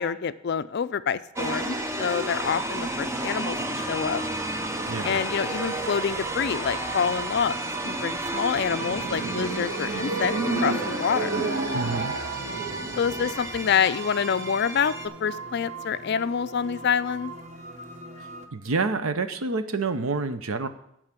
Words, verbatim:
or get blown over by storms, so they're often the first animals to show up. Yeah. And, you know, even floating debris like fallen logs can bring small animals like lizards or insects across the water. Hmm. So, is there something that you want to know more about the first plants or animals on these islands? Yeah, I'd actually like to know more in general.